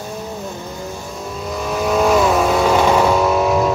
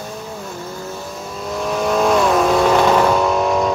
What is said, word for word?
(no speech)